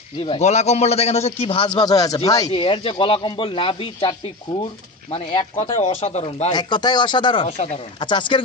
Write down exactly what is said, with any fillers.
জি ভাই গলা কম্বলটা দেখেন হচ্ছে কি ভাঁজ ভাঁজ হয়ে আছে ভাই এর যে গলা কম্বল নাভি চারটি খুর মানে এক কথায় অসাধারণ ভাই এক কথায় অসাধারণ অসাধারণ আচ্ছা আজকে